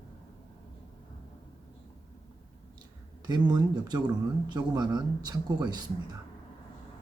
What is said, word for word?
대문 옆쪽으로는 조그마한 창고가 있습니다.